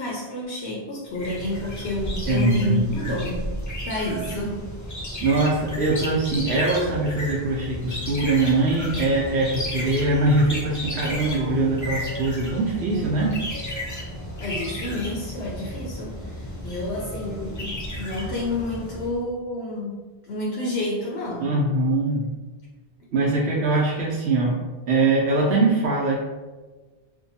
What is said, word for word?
Faz crochê e costura, lembra que eu treinei muito dom pra isso. Nossa, eu sou assim, ela sabe fazer crochê e costura, minha mãe é, é costureira, mas eu fico assim, caramba, olhando aquelas coisas, tão difícil, né? É difícil, é difícil. Eu, assim, não tenho muito, muito jeito, não. Uhum. Mas é que eu acho que assim, ó, é, ela até me fala